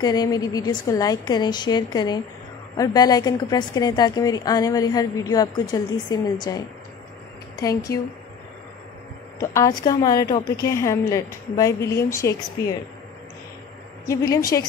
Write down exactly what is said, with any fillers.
करें, मेरी वीडियोस को लाइक करें, शेयर करें और बेल आइकन को प्रेस करें ताकि मेरी आने वाली हर वीडियो आपको जल्दी से मिल जाए। Thank you. तो आज का हमारा टॉपिक है हैमलेट बाय विलियम शेक्सपियर। ये विलियम शेक्सपियर